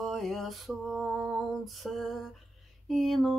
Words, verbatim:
Słońce i noc.